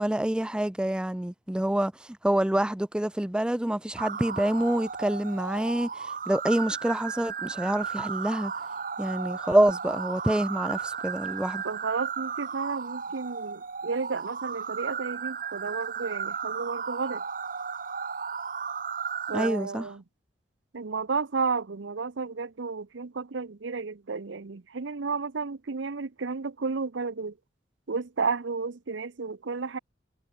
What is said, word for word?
ولا اي حاجة يعني، اللي هو هو لوحده كده في البلد وما فيش حد يدعمه ويتكلم معاه. لو اي مشكلة حصلت مش هيعرف يحلها، يعني خلاص بقى هو تايه مع نفسه كده لوحده. فخلاص ممكن فعلا ممكن يلجأ مثلا لطريقة زي دي، فده برضه يعني حل برضه غلط. ايوه صح. فالموضوع صعب، الموضوع صعب بجد، وفيه مخاطرة كبيرة جدا، يعني في حين ان هو مثلا ممكن يعمل الكلام ده كله في بلده وسط اهله ووسط ناسه وكل حاجة.